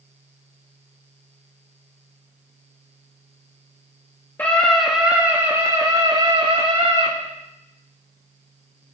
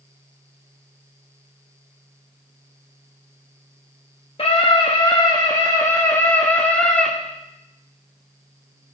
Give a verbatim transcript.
(no speech)